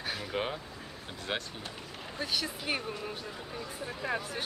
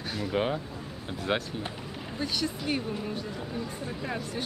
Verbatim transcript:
Ну да, обязательно. Быть счастливым нужно, только не к сорока.